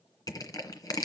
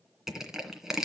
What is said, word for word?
(no speech)